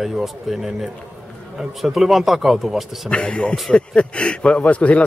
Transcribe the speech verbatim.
juostiin, niin, niin se tuli vaan takautuvasti se meidän juoksu. Voisiko sillä